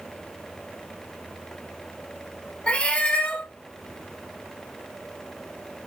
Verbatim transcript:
(no speech)